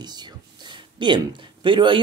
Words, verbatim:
Bien, pero hay